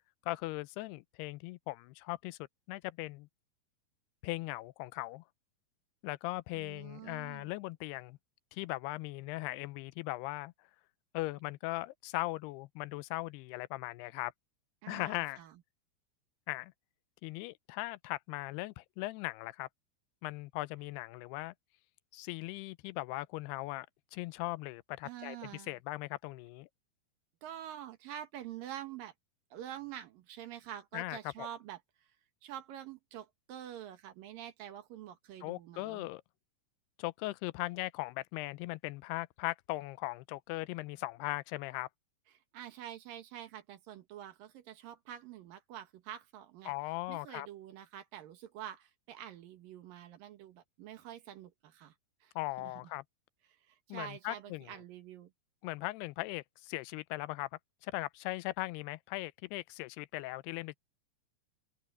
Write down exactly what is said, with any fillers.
ก็คือ ซึ่งเพลงที่ผมชอบที่สุดน่าจะเป็น เพลงเหงาของเขา แล้วก็เพอืลง อ่า ม เรื่องบนเตียง ที่แบบว่ามีเนื้อหา เอ็ม วี ที่แบบว่า เออ มันก็เศร้าดู มันดูเศร้าดี อะไรประมาณเนี้ยครับ อา อา ค่ะ อา ทีนี้ถ้าถัดมาเรื่อง พ เรื่องหนังล่ะครับ มันพอจะมีหนัง หรือว่าซีรีส์ที่แบบว่าคุณ House อะชื่นชอบ หรือประทับใจเป็นพิเศษอา บ้างไหมครับตรงนี้? ก็ถ้าเป็นเรื่องแบบ เรื่องหนังใช่ไหมคะ กอ็า จะชอครับผม บแบบ ชอบเรื่อง Joker อะค่ะ ไม่แน่ใจว่าคุณหมวกเคยดูไหม? Joker Joker คือภาคแยกของ Batman ที่มันเป็นภาค ภาคตรงของ Joker ที่มันมี สอง ภาคใช่ไหมครับ? อา ใช่ ๆ ๆ ค่ะ แต่ส่วนตัวก็คือจะชอบภาค หนึ่ง มากกว่า คือภาค สอง เนอี่๋ยอ ไม่เคครับ ยดูนะคะ แต่รู้สึกว่าไปอ่านรีวิวมาแล้วมันดูแบบไม่ค่อยสนุกอะค่ะ อ๋อ ครับ ใชเหมือนภา่ ค ๆ บางทีหนึ่ง อ่านรีวิว เหมือนภาค หนึ่ง พระเอกเสียชีวิตไปแล้วเปล่าครับ ใช่เปล่าครับ ใช่ ใช่ภาคนี้ไหม? พระเอก ที่พระเอกเสียชีวิตไปแล้วที่เล่นเป็น